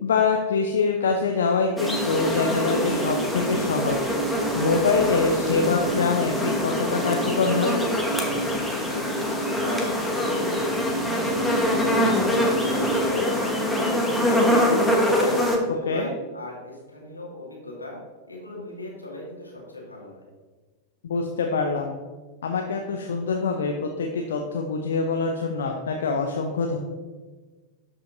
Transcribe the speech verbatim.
বা কৃষির কাছে যাওয়াই কিন্তু পরিবারের সবথেকে সহজ। মোবাইলে যেসব জানে কাজকর্ম ওকে। সময় আর স্থানীয় অভিজ্ঞতা এগুলো মিলিয়ে চলাই কিন্তু সবচেয়ে ভালো হয়। বুঝতে পারলাম। আমাকে এত সুন্দরভাবে প্রত্যেকটি তথ্য বুঝিয়ে বলার জন্য আপনাকে অসংখ্য ধন্য